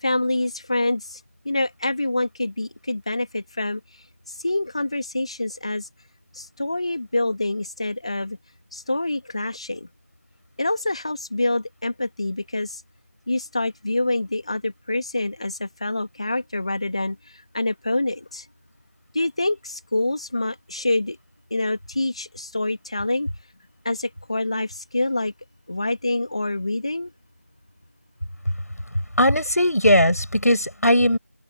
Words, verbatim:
families, friends, you know, everyone could be could benefit from seeing conversations as story building instead of story clashing. It also helps build empathy because you start viewing the other person as a fellow character rather than an opponent. Do you think schools mu- should, you know, teach storytelling as a core life skill like writing or reading? Honestly, yes, because I